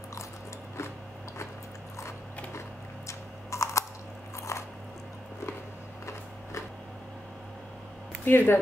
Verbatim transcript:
Bir de